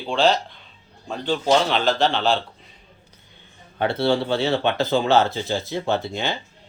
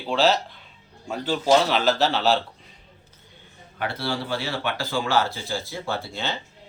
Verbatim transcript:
கூட மஞ்சள் போகிறது நல்லது தான், நல்லாயிருக்கும். அடுத்தது வந்து பார்த்திங்கன்னா இந்த பட்டை சோம்பெலாம் அரைச்சி வச்சாச்சு பார்த்துங்க.